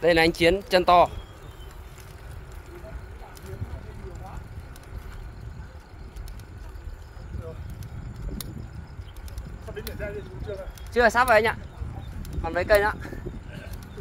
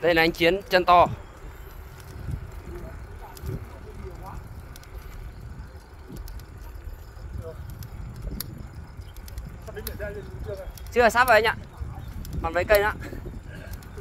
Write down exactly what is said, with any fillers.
Đây là anh Chiến chân to. Chưa sắp rồi anh ạ. Còn với cây nữa.